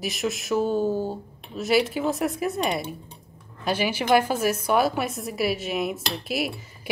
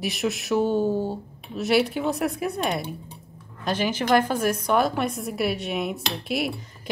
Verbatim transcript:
de chuchu, do jeito que vocês quiserem. A gente vai fazer só com esses ingredientes aqui,